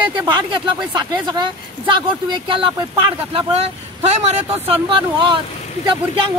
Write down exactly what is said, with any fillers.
ते भाट घेतला पळय साखळे सगळे जागो तुवें केला पळय पाड घातला पळय थंय मरे तो सनबर्न व्हर तुज्या भुरग्यांक